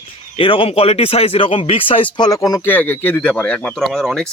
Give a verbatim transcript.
এরকম quality size এরকম big size ফল কোনো কে কে দিতে পারে? একমাত্র আমাদের অনেক